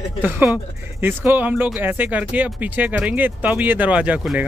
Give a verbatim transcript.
तो इसको हम लोग ऐसे करके अब पीछे करेंगे तब ये दरवाजा खुलेगा।